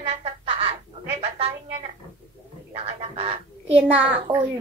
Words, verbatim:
Nasa taas, okay? Basahin nga na. Ilang anak ka? Tinaol.